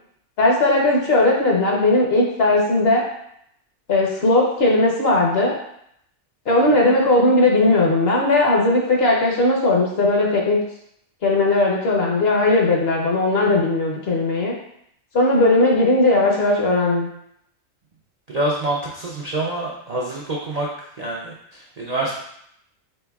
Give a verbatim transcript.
Dersle alakalı bir şey öğretmediler. Benim ilk dersimde e, slope kelimesi vardı. Ve onun ne demek olduğunu bile bilmiyordum ben. Ve hazırlıktaki arkadaşlarıma sordum. Size böyle teknik kelimeler öğretiyorlar mı diye. Hayır dediler bana. Onlar da bilmiyordu kelimeyi. Sonra bölüme girince yavaş yavaş öğrendim. Biraz mantıksızmış ama hazırlık okumak yani üniversite